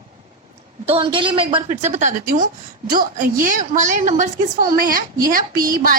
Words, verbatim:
तो उनके लिए मैं एक बार फिर से बता देती हूँ, जो ये वाले नंबर्स किस फॉर्म में है, ये है पी बाय